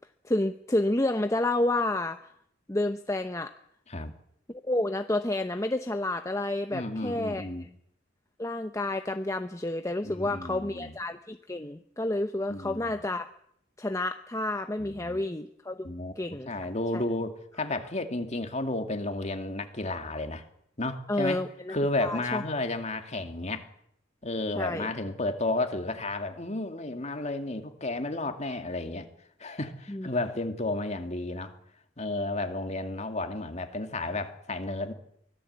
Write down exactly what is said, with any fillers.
ถึงถึงเรื่องมันจะเล่าว่าเดิมแซงอะครับโง่นะตัวแทนนะไม่ได้ฉลาดอะไรแบอืมอืมบแค่อืมอืมร่างกายกำยำเฉยๆแต่รู้อืสึกว่าเขามีอาจามรย์ที่เก่งก็เลยรู้สึกว่าอืเขาน่าจะมชนะถ้าไม่มีแฮร์รี่เขาดูโอ้เก่งใช่ดูใช่ดูถ้าแบบเทียบจริงๆเขาดูเป็นโรงเรียนนักกีฬาเลยนะเนาะเออใช่ไหมเป็นนัคือแบบกกีฬาใช่มาเพื่อจะมาแข่งเนี้ยเออใช่แบบมาถึงเปิดโตก็ถือกระทาแบบอืมนี่มาเลยนี่พวกแกไม่รอดแน่อะไรเงี้ย อื คือแบบมเตรียมตัวมาอย่างดีเนาะเออแบบโรงเรียนฮอกวอตส์นี่เหมือนแบบเป็นสายแบบสายเนิร์ด